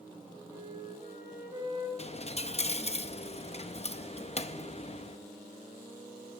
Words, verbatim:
(no speech)